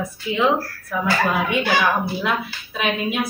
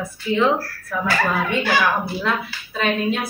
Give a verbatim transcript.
skill selama dua hari dan alhamdulillah trainingnya